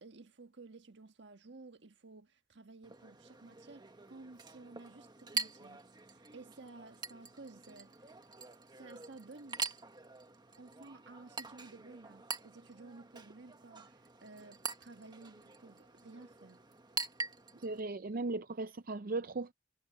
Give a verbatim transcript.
euh, il faut que l'étudiant soit à jour, il faut travailler pour chaque matière comme si on a juste cette matière. Et ça, ça en cause, ça, ça donne enfin à un sentiment de bruit. Les étudiants ne peuvent même pas euh, travailler, ne peuvent rien faire. C'est vrai. Et même les professeurs, enfin, je trouve